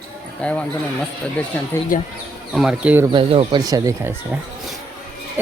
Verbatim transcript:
કાંઈ વાંધો નહીં, મસ્ત દર્શન થઈ ગયા. અમારે કેવીરભાઈ જો પરસ્યા દેખાય છે.